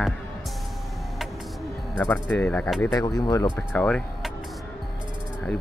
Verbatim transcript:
la parte de la caleta de Coquimbo de los pescadores.